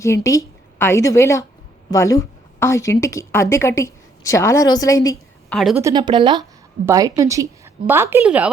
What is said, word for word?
ఏంటి ఐదు వేల? వాళ్ళు ఆ ఇంటికి అద్దె కట్టి చాలా రోజులైంది. అడుగుతున్నప్పుడల్లా బయట నుంచి బాకీలు రావాలి